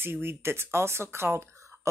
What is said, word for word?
seaweed that's also called